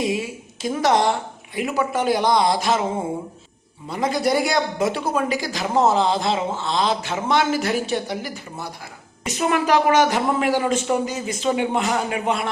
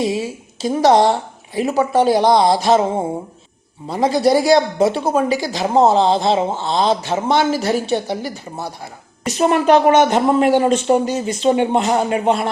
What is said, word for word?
కింద రైలు పట్టాలు ఎలా ఆధారమో మనకు జరిగే బతుకు బండికి ధర్మం అలా ఆధారం. ఆ ధర్మాన్ని ధరించే తల్లి ధర్మాధార. విశ్వమంతా కూడా ధర్మం మీద నడుస్తోంది. విశ్వ నిర్మహ నిర్వహణ